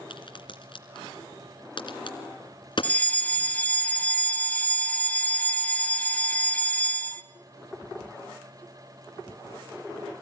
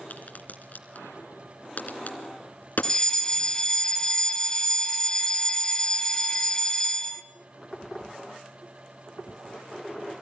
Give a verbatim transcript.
(no speech)